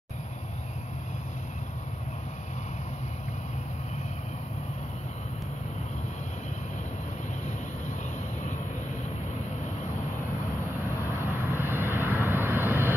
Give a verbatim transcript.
(no speech)